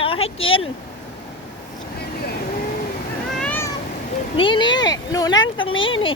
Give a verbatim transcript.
เอาให้กินนี่นี่หนูนั่งตรงนี้นี่